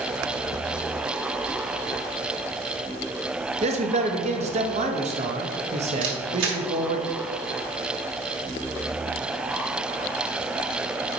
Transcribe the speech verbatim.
Guess we better begin to step lively, Star, he said, pushing forward.